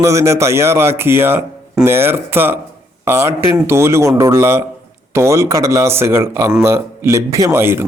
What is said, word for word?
ന്നതിനെ തയ്യാറാക്കിയ നേർത്ത ആട്ടിൻ തോല് കൊണ്ടുള്ള തോൽ കടലാസുകൾ അന്ന് ലഭ്യമായിരുന്നു.